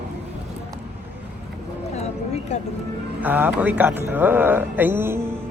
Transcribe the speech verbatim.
ਆਪ ਵੀ ਕੱਟ ਲਓ। ਆਪ ਵੀ ਕੱਟ ਲਓ। ਐਂ